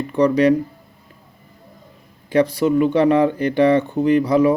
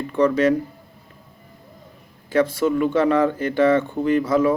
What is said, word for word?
করবেন। ক্যাপসুল লুকানার এটা খুবই ভালো।